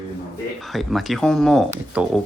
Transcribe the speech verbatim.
はい、まあ基本もう、えっと、